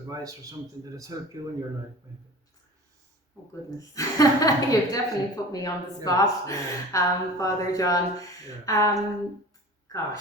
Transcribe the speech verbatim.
advice or something that has helped you in your life, maybe? Oh goodness, you've definitely put me on the spot, yes, yeah. um, Father John. Yeah. Um, gosh.